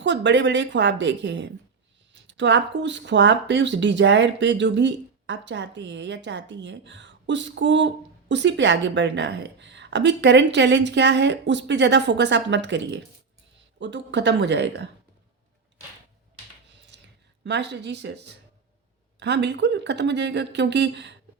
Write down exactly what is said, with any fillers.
बहुत बड़े बड़े ख्वाब देखे हैं, तो आपको उस ख्वाब पे, उस डिजायर पे, जो भी आप चाहते हैं या चाहती हैं, उसको उसी पे आगे बढ़ना है। अभी करंट चैलेंज क्या है उस पे ज़्यादा फोकस आप मत करिए, वो तो ख़त्म हो जाएगा। मास्टर जीसस, हाँ बिल्कुल ख़त्म हो जाएगा, क्योंकि